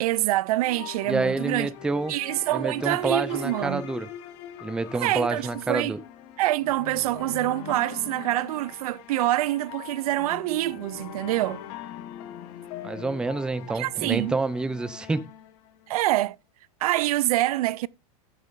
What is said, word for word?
Exatamente, ele é E aí muito ele grande. meteu, E eles ele são muito meteu um plágio amigos, na cara mano. dura. Ele meteu um É, então, plágio na tipo, cara foi. dura. É, então o pessoal considerou um plágio assim na cara dura, que foi pior ainda porque eles eram amigos, entendeu? Mais ou menos, né? E Então, nem assim, tão amigos assim. é. Aí o Zero, né, que